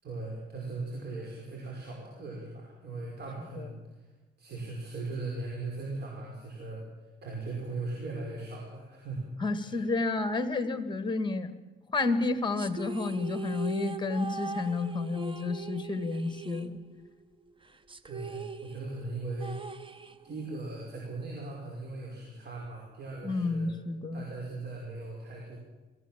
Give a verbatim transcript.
对，但是这个也是非常少的个例吧，因为大部分其实随着年龄的增长啊，其实感觉朋友是越来越少的。啊，是这样，而且就比如说你换地方了之后，你就很容易跟之前的朋友就失去联系了。对，我觉得可能因为第一个在国内的话，可能因为有时差嘛，第二个嗯，是是的。大家现在没有太多